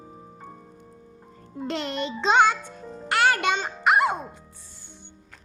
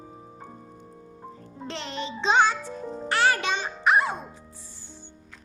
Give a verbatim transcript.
They got Adam out.